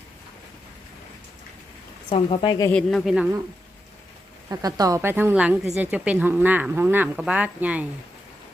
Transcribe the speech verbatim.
ส่องเข้าไปก็เห็นเนาะพี่น้องเนาะแล้วก็ต่อไปทางหลังที่จะจะเป็นห้องน้ำห้องน้ำก็บากใหญ่